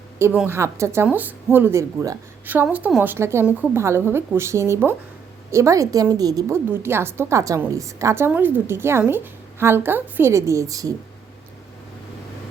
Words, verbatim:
এবং হাফ চা চামচ হলুদের গুঁড়া। সমস্ত মশলাকে আমি খুব ভালোভাবে কষিয়ে নিব। এবার এতে আমি দিয়ে দিব দুইটি আস্ত কাঁচামরিচ। কাঁচামরিচ দুটিকে আমি হালকা ফেড়ে দিয়েছি।